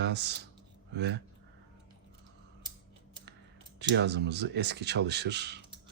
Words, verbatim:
Cihaz ve cihazımızı eski çalışır